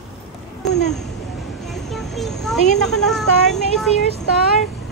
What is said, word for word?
Muna. Tingin ako ng star. May I see your star?